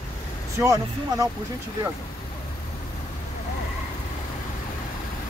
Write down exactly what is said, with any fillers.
Senhor, não filma não, por gentileza.